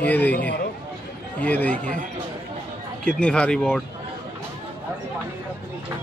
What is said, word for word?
ये देखिए ये देखिए कितनी सारी बोट।